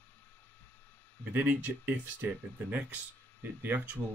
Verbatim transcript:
within each if statement, the next, the, the actual